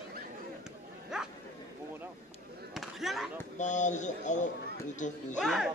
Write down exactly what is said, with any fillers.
Ba,เอา